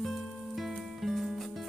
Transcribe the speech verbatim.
(no speech)